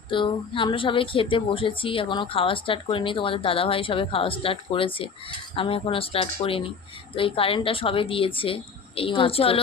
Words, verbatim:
তো আমরা সবাই খেতে বসেছি, এখনও খাওয়া স্টার্ট করিনি। তোমাদের দাদাভাই সবে খাওয়া স্টার্ট করেছে, আমি এখনও স্টার্ট করিনি। তো এই কারেন্টটা সবে দিয়েছে এই মাত্র। চলো